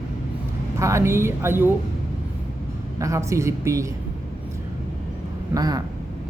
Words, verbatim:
พระอันนี้อายุนะครับสี่สิบปีนะฮะ